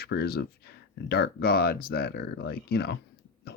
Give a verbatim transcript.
worshippers of dark gods that are like, you know,